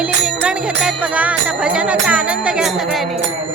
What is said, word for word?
रिंगण घेतायत बघा. आता भजनाचा आनंद घ्या सगळ्यांनी.